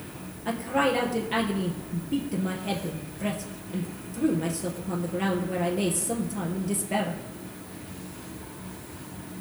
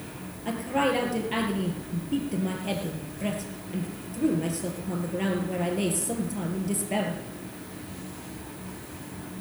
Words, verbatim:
I cried out in agony, beat my head with breath, and threw myself upon the ground, where I lay some time in despair.